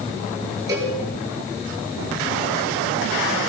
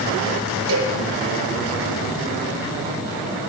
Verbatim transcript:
(no speech)